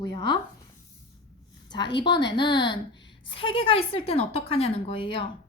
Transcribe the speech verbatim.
자, 이번에는 세 개가 있을 땐 어떡하냐는 거예요.